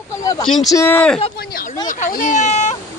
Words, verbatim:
김치. 오세요.